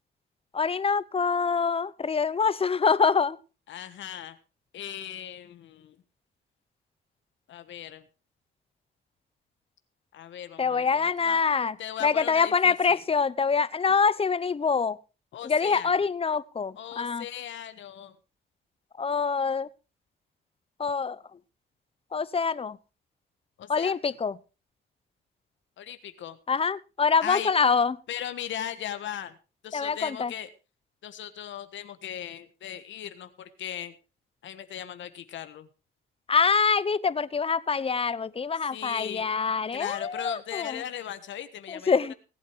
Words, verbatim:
Orinoco, río hermoso. Ajá. Eh, a ver. A ver, vamos Te voy a, a ganar. Te voy a, Ve que te voy a poner difícil. presión. Te voy a. No, si venís vos. Océano. Yo dije Orinoco. Océano. Ah. O, o, océano. Océano. Olímpico. Olímpico. Ajá. Ahora vamos con la O. Pero mira, ya va. Nosotros tenemos que, nosotros tenemos que de irnos porque a mí me está llamando aquí Carlos. Ay, viste, porque ibas a fallar, porque ibas sí, a fallar, ¿eh? Claro, pero te daré la revancha, ¿viste? Me llamé. Sí.